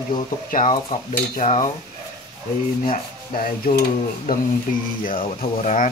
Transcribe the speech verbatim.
vô tục cháo cọp đầy cháo đây nè để vô đừng vì ở thầu ra